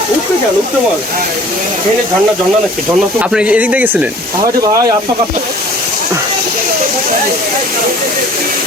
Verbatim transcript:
আপনি এদিক দিয়ে গেছিলেন? ভাই